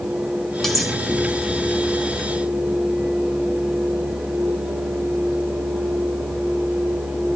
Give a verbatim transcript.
(no speech)